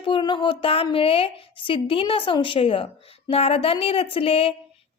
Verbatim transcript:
पूर्ण होता मिळे सिद्धी न संशय. नारदांनी रचले